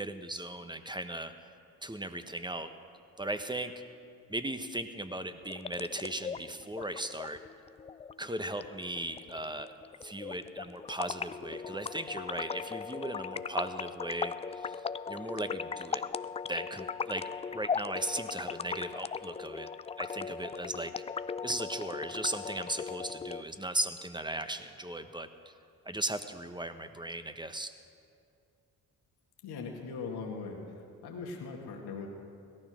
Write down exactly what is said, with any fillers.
get in the zone and kind of tune everything out. But I think maybe thinking about it being meditation before I start could help me uh, view it in a more positive way. Because I think you're right. If you view it in a more positive way, you're more likely to do it than, like, right now I seem to have a negative outlook of it. I think of it as like, this is a chore. It's just something I'm supposed to do. It's not something that I actually enjoy, but I just have to rewire my brain, I guess. Yeah, and it can go a long way. I wish my partner would